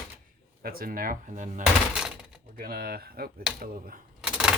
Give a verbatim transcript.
that's in now, and then uh, we're gonna, oh, it fell over.